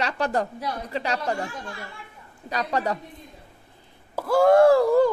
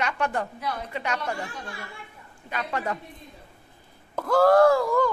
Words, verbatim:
টাপা দাও, টাপা দাও, টাপা দাও।